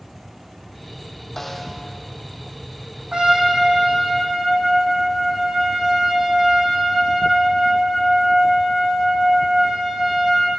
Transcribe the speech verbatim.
(no speech)